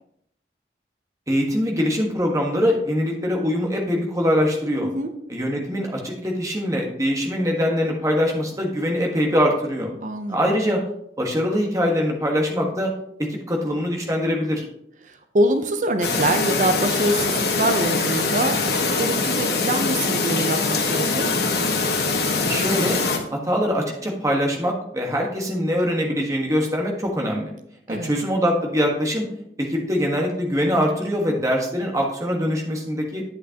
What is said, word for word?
Eğitim ve gelişim programları yeniliklere uyumu epey bir Hı kolaylaştırıyor. hı. E, yönetimin açık iletişimle değişimin nedenlerini paylaşması da güveni epey bir artırıyor. Anladım. Ayrıca başarılı hikayelerini paylaşmak da ekip katılımını güçlendirebilir. Olumsuz örnekler ya da başarısızlıklar olduğunda yöneticilerin plan nasıl uyum yapması gerekir? Şöyle, hataları açıkça paylaşmak ve herkesin ne öğrenebileceğini göstermek çok önemli. Yani Evet. çözüm odaklı bir yaklaşım ekipte genellikle güveni artırıyor ve derslerin aksiyona dönüşmesindeki